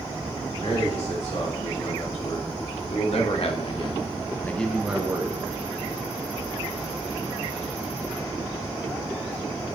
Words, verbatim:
Mary said softly, going up to her, "It will never happen again. I give you my word."